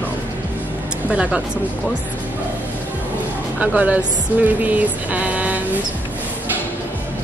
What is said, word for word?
But I got some kos. I got a smoothies and